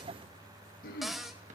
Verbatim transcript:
(no speech)